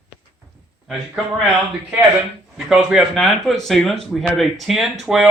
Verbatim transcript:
As you come around the cabin, because we have nine foot ceilings, we have a ten, twelve,